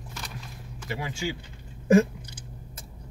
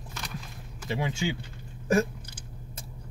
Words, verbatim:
They weren't cheap.